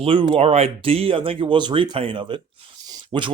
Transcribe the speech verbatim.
blue R I D, I think it was, repaint of it, which